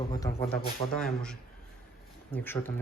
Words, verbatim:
Там вода попадає, може, якщо там